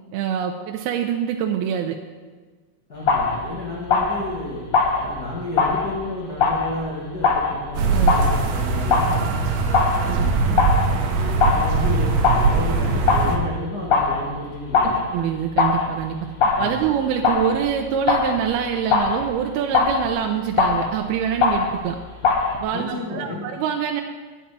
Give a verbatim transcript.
அ பெருசா இருந்துக்க முடியாது. ஆமா. ஏன்னா நாங்க வந்து நாங்க ரெண்டு பேரும் நண்பர்களா இருந்து அதுக்கப்புறம் ம். முடியுது. கண்டிப்பா, கண்டிப்பா. அதாவது உங்களுக்கு ஒரு தோழர்கள் நல்லா இல்லனாலும், ஒரு தோழர்கள் நல்லா அமைஞ்சுட்டாங்க. அப்படி வேணா நீங்க எடுத்துக்கலாம். வாழ்நாள்ல வருவாங்கன்னு